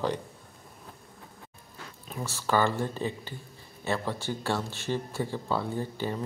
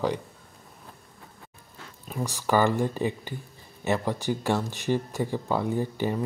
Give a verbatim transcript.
হয়। স্কারলেট একটি Apache gunship থেকে পালিয়ে ট্যামি